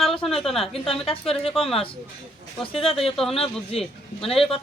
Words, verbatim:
আলোচনা হতো না, কিন্তু আমি কাজ করেছি ক মাস, বস্তি যাতে তখন বুঝছি মানে এই কথা